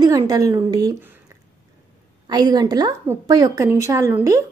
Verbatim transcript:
ఐదు గంటల నుండి ఐదు గంటల ముప్పై ఒక్క నిమిషాల నుండి